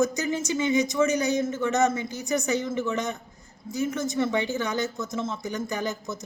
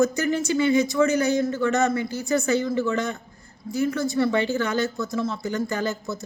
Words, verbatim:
ఒత్తిడి నుంచి మేము హెచ్ఓడీలు అయ్యి ఉండి కూడా, మేము టీచర్స్ అయ్యి ఉండి కూడా దీంట్లోంచి మేము బయటికి రాలేకపోతున్నాం, మా పిల్లల్ని తేలేకపోతున్నాం.